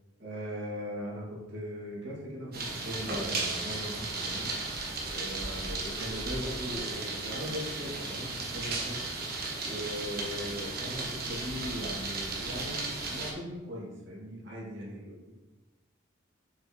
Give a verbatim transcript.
آآ كنت جات لي كده فرصة شغل إن أنا أكون في الخليج. آآ وكان زي برضه أنا بقى لي كده اشتغلت في كذا شركة، وكان الشركة دي يعني يعني معاملينّي كويس فاهمني، عادي يعني